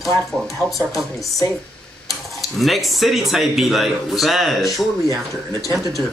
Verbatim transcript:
platform helps our company save. Next city type be like fast. Shortly after, and attempted to